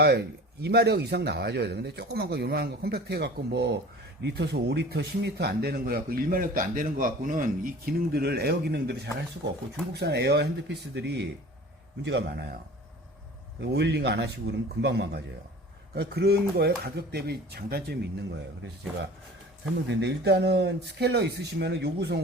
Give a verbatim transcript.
이마력 이상 나와줘야 돼. 근데 조그만 거 요만한 거 컴팩트 해갖고 뭐 리터수 오 리터 십 리터 안 되는 거 같고 일마력도 안 되는 거 갖고는 이 기능들을 에어 기능들을 잘 할 수가 없고, 중국산 에어 핸드피스들이 문제가 많아요. 오일링 안 하시고 그러면 금방 망가져요. 그러니까 그런 거에 가격 대비 장단점이 있는 거예요. 그래서 제가 설명드렸는데, 일단은 스케일러 있으시면은 요구성